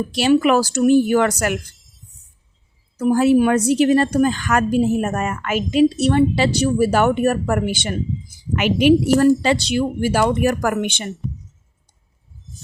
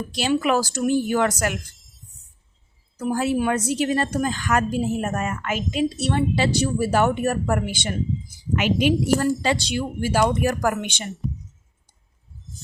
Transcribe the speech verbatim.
You came close to me yourself. तुम्हारी मर्ज़ी के बिना तुम्हें हाथ भी नहीं लगाया. I didn't even touch you without your permission. I didn't even touch you without your permission.